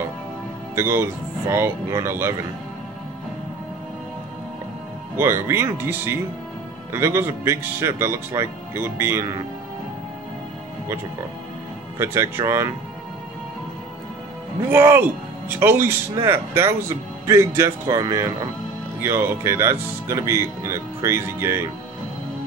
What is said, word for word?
I think it was Vault one eleven. What, are we in D C? And there goes a big ship that looks like it would be in, whatchamacallit, Protectron. Whoa! Holy snap! That was a big Deathclaw, man. I'm, yo, okay, that's gonna be in a crazy game.